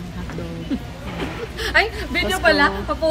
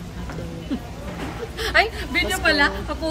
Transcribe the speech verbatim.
Ay, video pala.